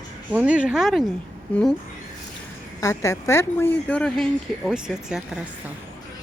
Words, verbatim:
Вони ж гарні? Ну, а тепер, мої дорогенькі, ось оця краса.